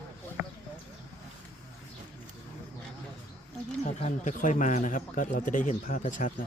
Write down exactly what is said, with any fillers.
ถ้าท่านค่อยๆมานะครับก็เราจะได้เห็นภาพชัดๆนะ